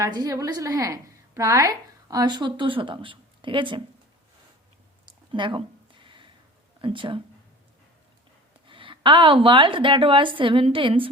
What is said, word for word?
রাজি সে বলেছিল হ্যাঁ প্রায় সত্তর শতাংশ। ঠিক আছে, দেখো আচ্ছা, a world that was seventeen